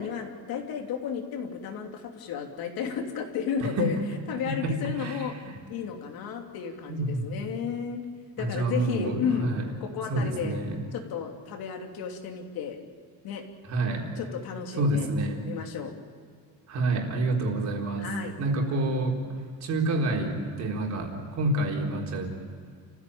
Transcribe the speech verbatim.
には大体どこに行っても豚まんとハトシは大体は使っているので食べ歩きするのもいいのかなっていう感じですね。だからぜひ、うん、ここあたりでちょっと食べ歩きをしてみてね、はい、ちょっと楽しんでみましょう。はい、ありがとうございます。はい、なんかこう中華街ってなんか今回まっちゃん